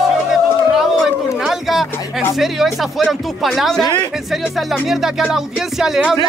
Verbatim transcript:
de tu rabo, en tu nalga. ¿En serio esas fueron tus palabras? ¿Sí? ¿En serio esa es la mierda que a la audiencia le habla?